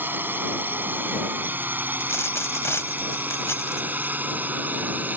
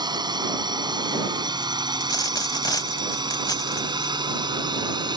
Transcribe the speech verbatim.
(no speech)